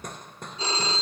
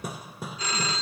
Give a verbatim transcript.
(no speech)